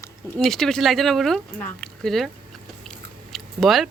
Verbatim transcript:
মিষ্টি মিষ্টি লাগছে না বুড়ো? না। ফিরে বল।